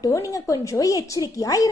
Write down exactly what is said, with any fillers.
நீங்க கொஞ்சம் எச்சரிக்கையா